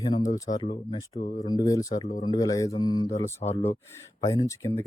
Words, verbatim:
పదిహేను వందల సార్లు నెక్స్ట్ రెండు వేల సార్లు రెండు వేల ఐదు వందల సార్లు పైనుంచి కిందకి